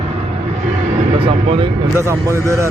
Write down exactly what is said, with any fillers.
എന്താ സംഭവം എന്താ സംഭവം ഇതുവരെ